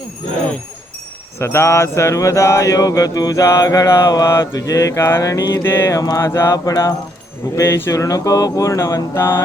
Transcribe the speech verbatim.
सदा सर्वदा योग तुझा घडावा, तुझे कारणी देह माझा पडा. भूपेश्वर नको पूर्णवंता